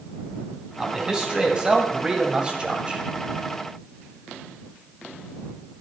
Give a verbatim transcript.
Of the history itself the reader must judge.